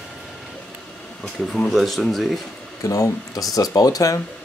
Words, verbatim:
Okay, fünfunddreißig Stunden sehe ich. Genau, das ist das Bauteil.